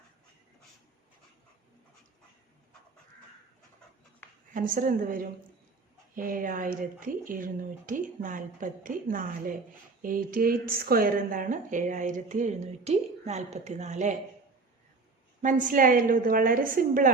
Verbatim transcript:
Answer എന്ത് വരും? ഏഴായിരത്തി എഴുന്നൂറ്റി നാൽപ്പത്തി നാല്. എയ്റ്റി എയ്റ്റ് സ്ക്വയർ എന്താണ്? ഏഴായിരത്തി എഴുന്നൂറ്റി നാൽപ്പത്തി നാല്. മനസ്സിലായല്ലോ? ഇത് വളരെ സിമ്പിളാണ്.